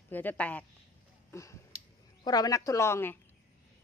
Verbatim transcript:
เผื่อจะแตกพวกเราเป็นนักทดลองไง